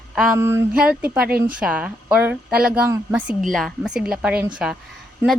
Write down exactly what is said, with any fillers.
um, healthy pa rin siya or talagang masigla, masigla pa rin siya na